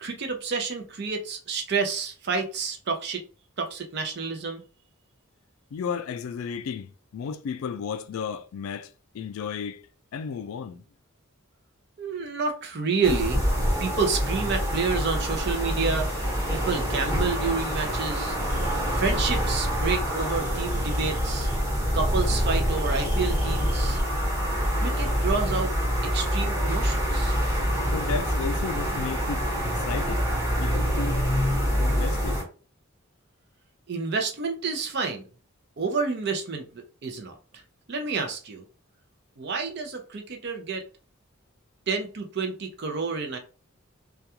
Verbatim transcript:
Cricket obsession creates stress, fights, toxic, toxic nationalism. You are exaggerating. Most people watch the match, enjoy it, and move on. Mm, Not really. People scream at players on social media, people gamble during matches, friendships break over team debates, couples fight over I P L teams. Cricket draws out extreme emotions. But that's also what makes it exciting. People feel invested. Investment is fine, over investment is not. Let me ask you, why does a cricketer get ten to twenty crore in a